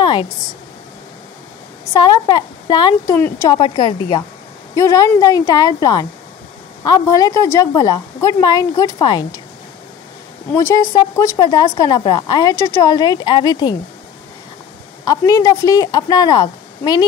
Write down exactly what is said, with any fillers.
Nights. सारा plan तुम चौपट कर दिया। You run the entire plan. आप भले तो जग भला। Good mind good find. मुझे सब कुछ बर्दाश्त करना पड़ा। I had to tolerate everything. अपनी दफली अपना राग। मैनी